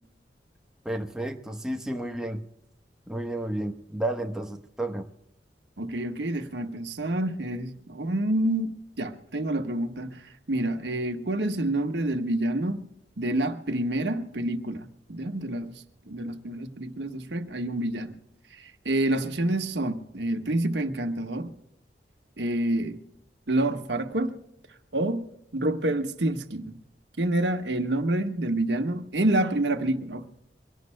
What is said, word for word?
Perfecto, sí, sí, muy bien. Muy bien, muy bien. Dale, entonces te toca. Ok, ok, déjame pensar. Eh, um, ya, tengo la pregunta. Mira, eh, ¿cuál es el nombre del villano de la primera película? ¿Ya? De las, de las primeras películas de Shrek hay un villano. Eh, las opciones son el Príncipe Encantador, eh, Lord Farquaad o Rumpelstiltskin. ¿Quién era el nombre del villano en la primera película? Ojo.